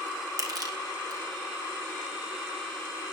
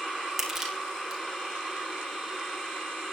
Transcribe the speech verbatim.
(no speech)